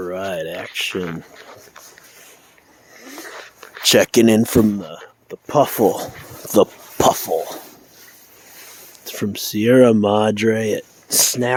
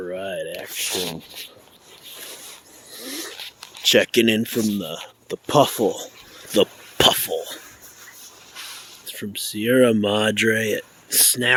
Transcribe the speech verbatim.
Right, action. Checking in from the, the Puffle. The Puffle. It's from Sierra Madre at Snap.